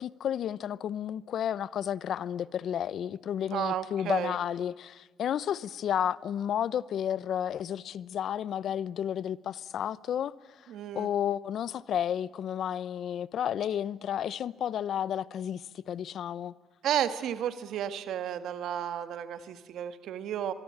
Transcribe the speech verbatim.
piccoli diventano comunque una cosa grande per lei, i problemi Ah, più okay. banali. E non so se sia un modo per esorcizzare magari il dolore del passato Mh. o non saprei come mai, però lei entra esce un po' dalla dalla casistica, diciamo. Eh sì, forse si esce dalla dalla casistica perché io